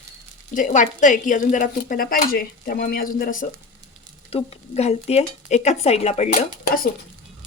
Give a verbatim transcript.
म्हणजे वाटतंय की अजून जरा तूप यायला पाहिजे, त्यामुळे मी अजून जरा असं तूप घालतेय. एकाच साईडला पडलं, असो.